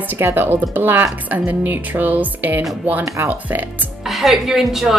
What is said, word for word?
together all the blacks and the neutrals in one outfit. I hope you enjoyed